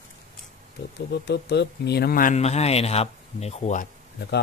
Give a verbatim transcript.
ปึ๊บปึ๊บปึ๊บปึ๊บมีน้ำมันมาให้นะครับในขวดแล้วก็